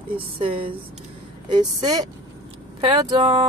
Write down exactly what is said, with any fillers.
et seize. Et c'est perdant.